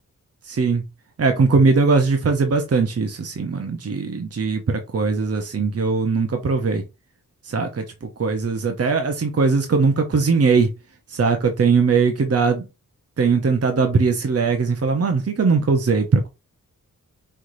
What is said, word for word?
Sim. É, com comida eu gosto de fazer bastante isso, assim, mano. De, de ir pra coisas assim que eu nunca provei. Saca? Tipo, coisas, até assim, coisas que eu nunca cozinhei. Saca? Eu tenho meio que dar. Tenho tentado abrir esse leque assim, e falar, mano, o que que eu nunca usei pra.